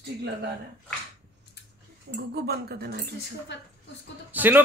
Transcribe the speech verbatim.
Stick लगा रहा है। गुग्गू बंद कर देना। उसको तो